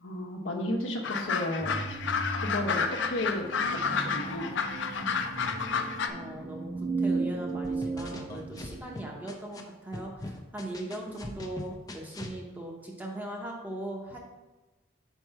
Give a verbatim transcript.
아 많이 힘드셨겠어요. 그거를 어떻게 극복하셨나요? 어, 너무 구태의연한 말이지만 아무래도 시간이 약이었던 것 같아요. 한 일 년 정도 열심히 또 직장 생활하고 할